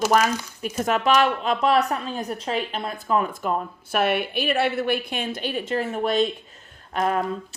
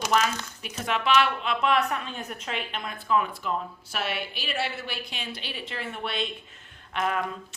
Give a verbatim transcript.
the one, because I buy, I buy something as a treat, and when it's gone, it's gone. So eat it over the weekend, eat it during the week. Um,